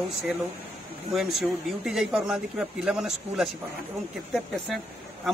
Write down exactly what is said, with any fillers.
cell हो DMC हो duty जाई पारना कि पिला माने स्कूल आसी पारना केते पेशेंट